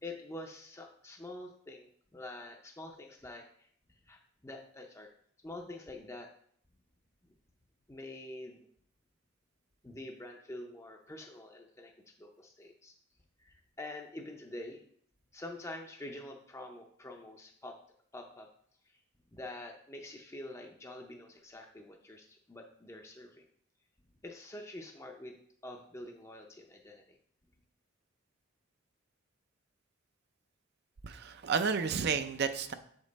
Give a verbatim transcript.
It was so- small thing like small things like that. Uh, sorry, small things like that made the brand feel more personal and connected to local states. And even today, sometimes regional promo promos pop pop up that makes you feel like Jollibee knows exactly what you're s- what they're serving. It's such a smart way of building loyalty and identity. Another thing that's